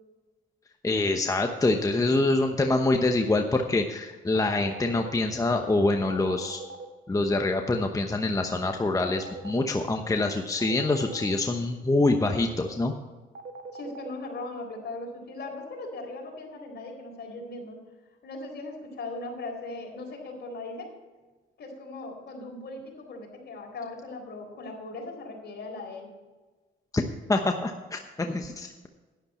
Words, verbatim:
Exacto, entonces eso es un tema muy desigual porque la gente no piensa, o bueno, los, los de arriba pues no piensan en las zonas rurales mucho, aunque la subsidien, los subsidios son muy bajitos, ¿no? Si es que no se roban la plata de los subsidios. La verdad es que los de arriba no piensan en nadie que no sea ellos mismos. No sé si has escuchado una frase, no sé qué autor la dice, que es como cuando un político promete que va a acabar con la, pro- con la pobreza, se refiere a la de él.